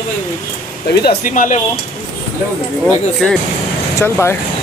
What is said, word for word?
तभी तो असली माल है वो। ओके चल बाय।